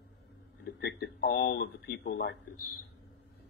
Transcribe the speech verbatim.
and depicted all of the people like this.